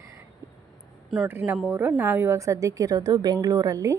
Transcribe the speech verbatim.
ನೋಡ್ರಿ ನಮ್ಮೂರು. ನಾವು ಇವಾಗ ಸದ್ಯಕ್ಕಿರೋದು ಬೆಂಗಳೂರಲ್ಲಿ.